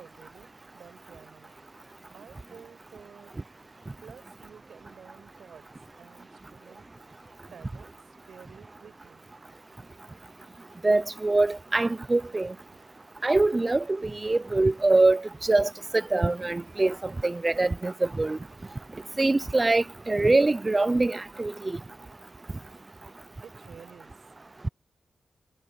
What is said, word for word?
steadily, then piano. I play for plus you can learn chords and string patterns fairly quickly. That's what I'm hoping. I would love to be able uh, to just sit down and play something recognizable. It seems like a really grounding activity. It really is.